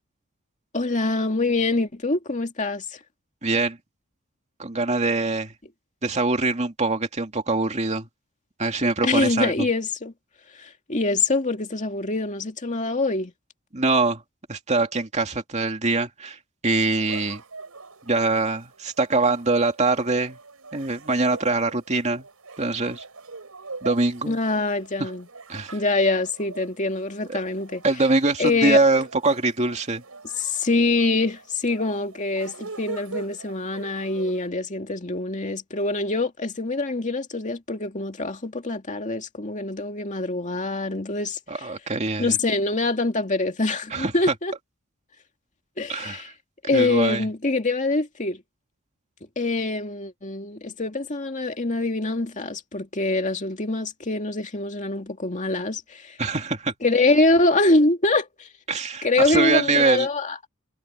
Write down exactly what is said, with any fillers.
Hola, muy bien. ¿Y tú cómo estás? Bien, con ganas de desaburrirme un poco, que estoy un poco aburrido. A ver si me propones algo. ¿Y eso? ¿Y eso? ¿Por qué estás aburrido? ¿No has hecho nada hoy? No, he estado aquí en casa todo el día y ya se está acabando la tarde. Eh, mañana otra vez a la rutina. Entonces, domingo. Ah, ya. Ya, ya, sí, te entiendo perfectamente. El domingo es un Eh, día un poco agridulce. sí, sí, como que es el fin del fin de semana y al día siguiente es lunes. Pero bueno, yo estoy muy tranquila estos días porque como trabajo por la tarde es como que no tengo que madrugar. Entonces, Oh, qué no bien, sé, no me da tanta pereza. qué guay. Em, ¿qué, qué te iba a decir? Em, estuve pensando en, a- en adivinanzas porque las últimas que nos dijimos eran un poco malas. Creo, creo Has que he subido el encontrado, nivel.